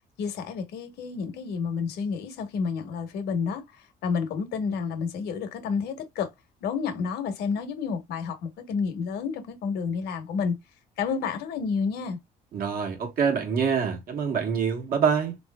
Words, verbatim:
chia sẻ về cái cái những cái gì mà mình suy nghĩ sau khi mà nhận lời phê bình đó. Và mình cũng tin rằng là mình sẽ giữ được cái tâm thế tích cực, đón nhận nó và xem nó giống như một bài học, một cái kinh nghiệm lớn trong cái con đường đi làm của mình. Cảm ơn bạn rất là nhiều nha. Rồi, ok bạn nha. Cảm ơn bạn nhiều. Bye bye.